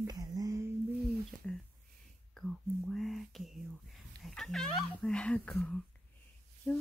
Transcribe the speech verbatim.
Cả Lan bí rợ cột qua kèo là kèo qua cột.